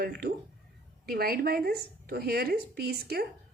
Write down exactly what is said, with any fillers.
equal to, divide by this, so here is p square